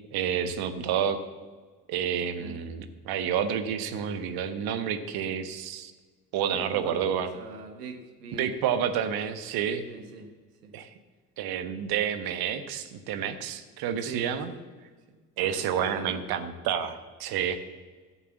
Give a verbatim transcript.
eh, Snoop Dogg, eh, hay otro que se me olvidó el nombre que es... Puta, no recuerdo cuál. Big Papa también, sí. Eh, D M X, D M X, creo que se llama. Ese bueno me encantaba, sí.